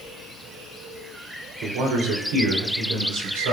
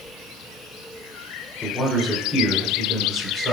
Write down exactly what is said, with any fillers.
The waters are here that begin to subside.